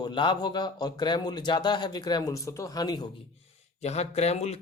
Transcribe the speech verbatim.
लाभ होगा और क्रय मूल्य ज्यादा है विक्रय मूल्य से तो हानि होगी। यहाँ क्रय मूल्य